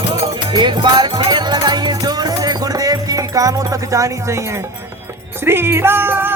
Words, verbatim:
एक बार फिर लगाइए जोर से, गुरुदेव की कानों तक जानी चाहिए। श्री राम।